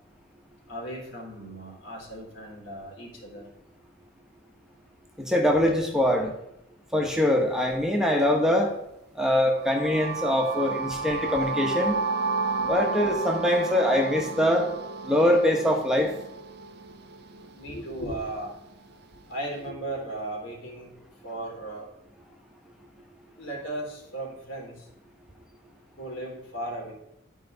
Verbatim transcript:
away from uh, ourselves and uh, each other. It's a double-edged sword, for sure. I mean, I love the uh, convenience of uh, instant communication, but uh, sometimes uh, I miss the lower pace of life. Me too. Uh, I remember uh, waiting for uh, letters from friends who lived far away.